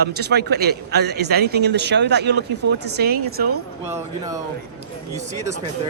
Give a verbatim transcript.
Um, just very quickly, uh, is there anything in the show that you're looking forward to seeing at all? Well, you know, you see this Panthera